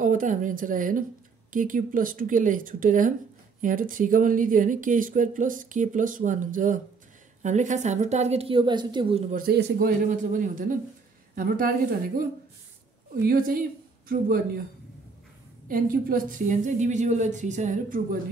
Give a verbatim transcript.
अब त हाम्रो एन्सर आयो हैन के क्यूब प्लस टू के लाई छुट्टै राखौं यहाँ त थ्री कमन लिदियो भने के स्क्वायर प्लस के प्लस वन हुन्छ हामीले खास हाम्रो टार्गेट के हो बासु त्यो बुझ्नु पर्छ यसै गएर मात्र पनि हुँदैन हाम्रो टार्गेट भनेको यो चाहिँ प्रुभ गर्ने हो n cube plus three n चाहिँ डिभिजिबल बाइ थ्री छ भनेर प्रुभ गर्ने